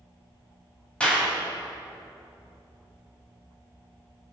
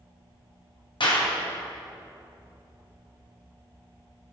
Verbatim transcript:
(no speech)